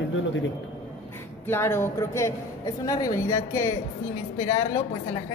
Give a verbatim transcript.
lo directo. Claro, creo que es una rivalidad que sin esperarlo, pues a la gente